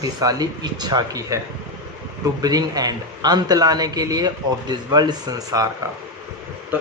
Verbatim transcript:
शक्तिशाली इच्छा की है, टू ब्रिंग एंड अंत लाने के लिए ऑफ दिस वर्ल्ड संसार का। तो